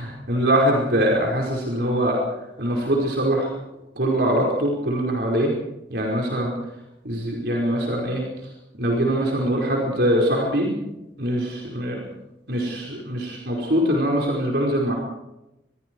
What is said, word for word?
إن الواحد حاسس إن هو المفروض يصلح كل علاقته كل اللي حواليه. يعني مثلا ز- يعني مثلا إيه، لو جينا مثلا نقول حد صاحبي مش م- مش مش مبسوط إن أنا مثلا مش بنزل معاه،